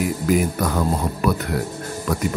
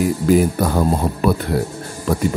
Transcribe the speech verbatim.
बेइंतहा मोहब्बत है पति